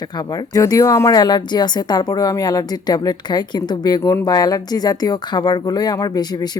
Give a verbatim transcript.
একটা খাবার। যদিও আমার অ্যালার্জি আছে তারপরেও আমি অ্যালার্জির ট্যাবলেট খাই, কিন্তু বেগুন বা অ্যালার্জি জাতীয় খাবারগুলোই আমার বেশি বেশি